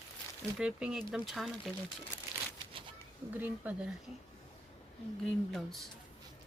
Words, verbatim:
Draping एकदम छान होते त्याची. ग्रीन पदर आहे, ग्रीन ब्लाउज.